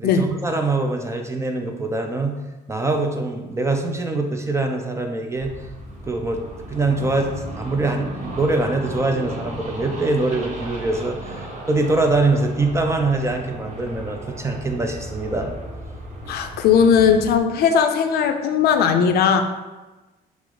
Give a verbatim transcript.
네, 좋은 네. 사람하고 잘 지내는 것보다는 나하고 좀 내가 숨 쉬는 것도 싫어하는 사람에게 그 뭐 그냥 좋아 아무리 안, 노력 안 해도 좋아지는 사람보다 몇 배의 노력을 기울여서 어디 돌아다니면서 뒷담화는 하지 않게 만들면 좋지 않겠나 싶습니다. 아, 그거는 참 회사 생활뿐만 아니라